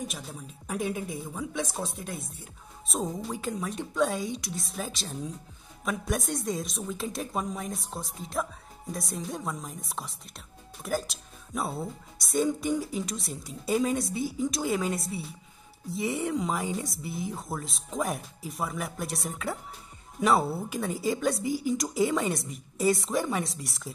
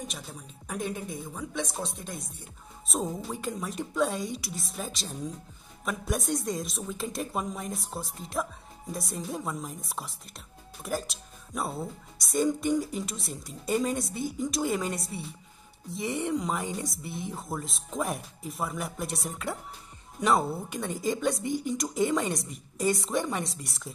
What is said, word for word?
చేద్దామండి. అంటే ఏంటంటే one plus cos theta is there, so we can multiply to this fraction. One plus is there, so we can take one minus cos theta. In the same way one minus cos theta. Okay right. Now same thing into same thing, a minus b into a minus b, a minus b whole square. ఈ formula apply చేసాం ఇక్కడ. Now కిందని a plus b into a minus b, a square minus b square.